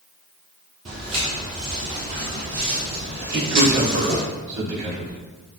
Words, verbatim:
Kitko Temple, said the cat.